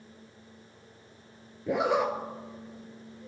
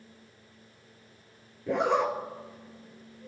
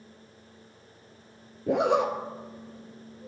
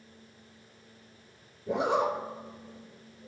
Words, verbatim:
(no speech)